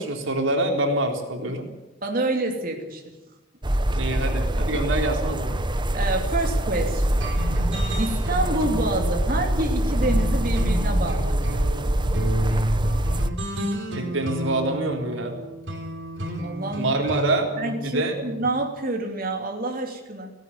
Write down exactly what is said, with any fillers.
sorulara ben maruz kalıyorum. Bana öylesi yakışır. İyi hadi. Hadi gönder gelsin. Uh, first question. İstanbul Boğazı hangi iki denizi birbirine bağlar? Tek denizi bağlamıyor mu ya? Allah Marmara bir de... Ne yapıyorum ya Allah aşkına?